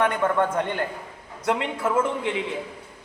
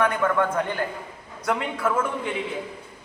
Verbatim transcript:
बर्बाद झालेला आहे, जमीन खरवडून गेलेली आहे.